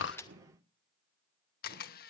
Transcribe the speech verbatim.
(no speech)